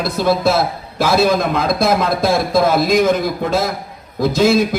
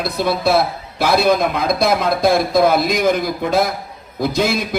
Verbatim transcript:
ನಡೆಸುವಂತ ಕಾರ್ಯವನ್ನ ಮಾಡ್ತಾ ಮಾಡ್ತಾ ಇರ್ತಾರೋ ಅಲ್ಲಿವರೆಗೂ ಕೂಡ ಉಜ್ಜಯಿನಿ